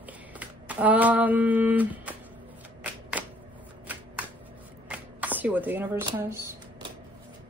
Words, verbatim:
Um, let's see what the universe has.